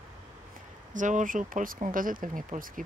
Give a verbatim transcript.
Założył Polską Gazetę w niepolskiej